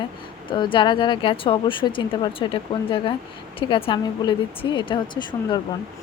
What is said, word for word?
তো যারা যারা গেছো অবশ্যই চিনতে পারছো এটা কোন জায়গায়। ঠিক আছে, আমি বলে দিচ্ছি, এটা হচ্ছে সুন্দরবন।